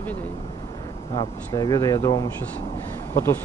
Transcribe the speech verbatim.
А, после обеда я думал, мы сейчас потусуем.